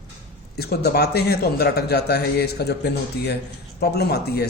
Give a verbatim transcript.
इसको दबाते हैं तो अंदर अटक जाता है, ये इसका जो पिन होती है, प्रॉब्लम आती है।